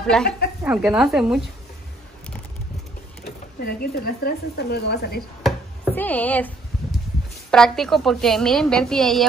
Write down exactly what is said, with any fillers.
Fly, aunque no hace mucho. Pero aquí te las traes, hasta luego va a salir. Sí, es práctico porque miren, Bertie ella